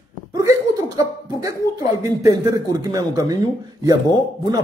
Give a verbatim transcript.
Por que outro, por que outro alguém tenta recorrer ao caminho e é bom,